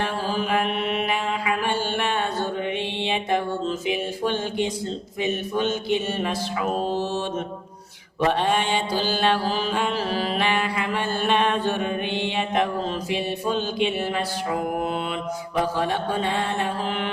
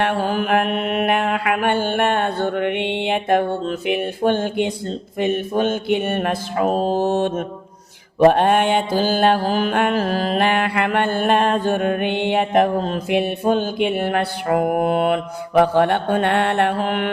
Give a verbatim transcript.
لهم أنا حملنا ذريتهم في الفلك في الفلك المشحون وآية لهم أنا حملنا ذريتهم في الفلك المشحون وخلقنا لهم